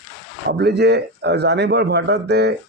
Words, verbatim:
आपले जे जानेबळ फाटा ते